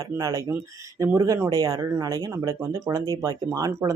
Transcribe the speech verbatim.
அருள்னாலையும் இந்த முருகனுடைய அருள்னாலையும் நம்மளுக்கு வந்து குழந்தை பாக்கியம், ஆண் குழந்தை